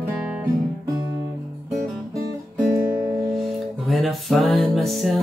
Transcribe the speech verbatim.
When I find myself